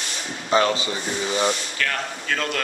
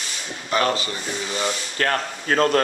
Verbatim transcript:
I also agree with that. Yeah, you know, the